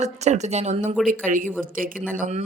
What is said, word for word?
കുറച്ചെടുത്ത് ഞാൻ ഒന്നും കൂടി കഴുകി വൃത്തിയാക്കി നല്ല